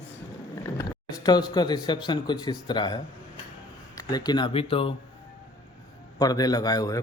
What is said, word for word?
guest house का reception कुछ इस तरह है, लेकिन अभी तो पर्दे लगाए हुए